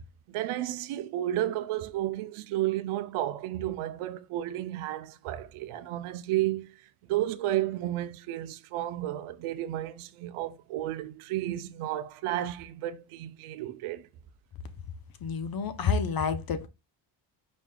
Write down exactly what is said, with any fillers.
Then I see older couples walking slowly, not talking too much, but holding hands quietly. And honestly, those quiet moments feel stronger. They reminds me of old trees, not flashy but deeply rooted. You know, I like that